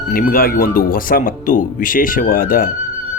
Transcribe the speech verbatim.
ನಿಮಗಾಗಿ ಒಂದು ಹೊಸ ಮತ್ತು ವಿಶೇಷವಾದ